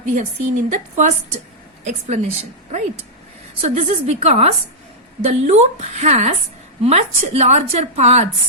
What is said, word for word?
we have seen in the first explanation, right? So this is because the loop has much larger paths